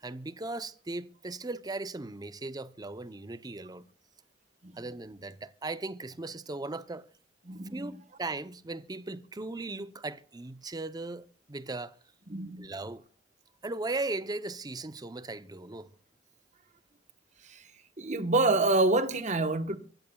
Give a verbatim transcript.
And because the festival carries a message of love and unity alone. Other than that, I think Christmas is the one of the few times when people truly look at each other with a love. And why I enjoy the season so much, I don't know. You, but uh, one thing I want to